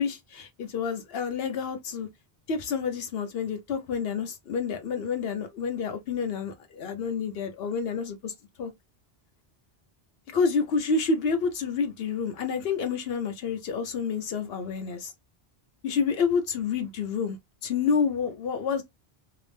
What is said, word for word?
wish it was uh, legal to tape somebody's mouth when they talk, when they're not when they when, when they're not when their opinion are, are not needed, or when they're not supposed to talk. Because you could you should be able to read the room. And I think emotional maturity also means self-awareness. You should be able to read the room, to know what what, what